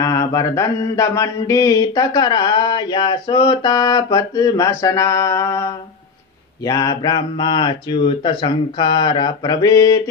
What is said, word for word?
वरदण्डमण्डितकराया सोता पद्मसना या ब्रह्माच्युतसंखार प्रभृति